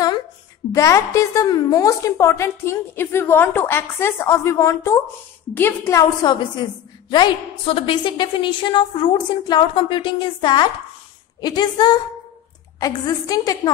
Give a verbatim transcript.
that is the most important thing if we want to access or we want to give cloud services, right? So the basic definition of roots in cloud computing is that it is the existing technology